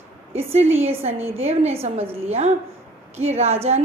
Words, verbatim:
इसलिए शनिदेव ने समझ लिया कि राजा